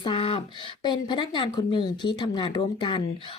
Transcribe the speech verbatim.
ทราบเป็นพนักงานคนหนึ่งที่ทำงานร่วมกัน